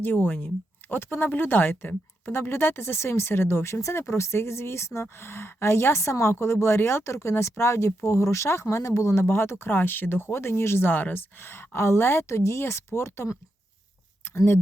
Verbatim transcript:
Діоні. От понаблюдайте. Понаблюдайте за своїм середовищем. Це не про всіх, звісно. Я сама, коли була ріелторкою, насправді по грошах в мене було набагато кращі доходи, ніж зараз. Але тоді я спортом не